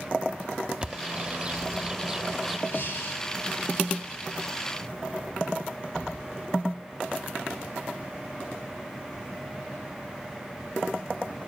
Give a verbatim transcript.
(no speech)